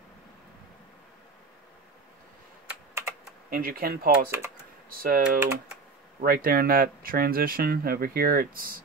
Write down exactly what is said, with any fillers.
And you can pause it. So right there in that transition over here, it's